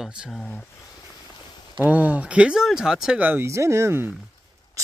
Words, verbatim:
자, 어, 계절 자체가요, 이제는